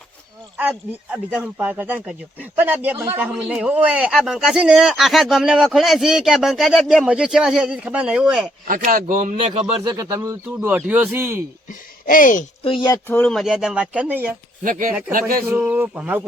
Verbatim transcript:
આ બીજા હું પાર કરતા કરજો પણ આ બે બંકા હું નહીં હોય આ બંકા છે ને આખા ગામને વખોડાય છે કે આ બંકા બે મજૂર સેવા છે ખબર નહીં હોય આખા ગામને ખબર છે કે તમે તું દોઢિયો છી એ તું યાર થોડું મર્યાદા વાત કર ને યાર નકે નકે